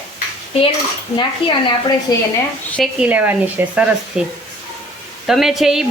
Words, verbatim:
તેલ નાખી અને આપણે છે એને શેકી લેવાની છે સરસથી. તમે છે એ